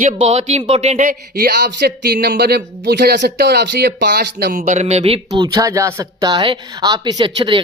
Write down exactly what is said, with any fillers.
ये बहुत ही इंपॉर्टेंट है। ये आपसे तीन नंबर में पूछा जा सकता है और आपसे ये पांच नंबर में भी पूछा जा सकता है। आप इसे अच्छे तरीके